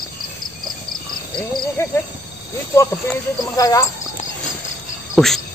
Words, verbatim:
Ini tua kepi itu teman saya. Ush.